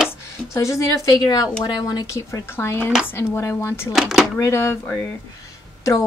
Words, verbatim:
this. So I just need to figure out what I want to keep for clients and what I want to like get rid of or throw